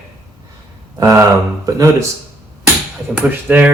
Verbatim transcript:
Um, but notice I can push there.